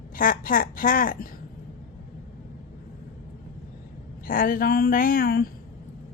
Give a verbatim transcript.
Pat, pat, pat. Pat it on down.